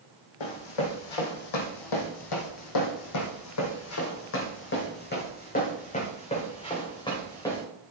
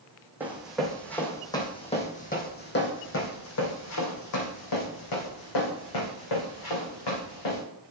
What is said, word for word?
(no speech)